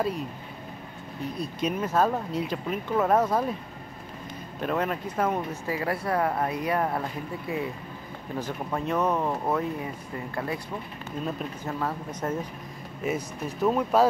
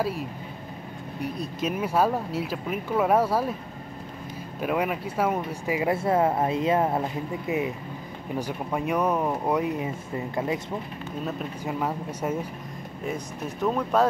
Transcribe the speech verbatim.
Y, y, y quién me salva, ni el Chapulín Colorado sale. Pero bueno, aquí estamos, este, gracias a, a, a la gente que, que nos acompañó hoy este, en Calexpo, en una presentación más, gracias a Dios. Este, estuvo muy padre.